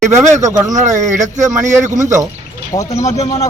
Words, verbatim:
এইভাবে তো ঘটনাটা এটাতে মানে এরকমই তো পথের মধ্যে মনে